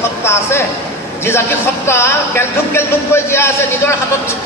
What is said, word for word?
সত্তা আছে, যি জাতি সত্তা কেলধুক কেলধুক কৈ জীয়াই আছে, নিজৰ হাতত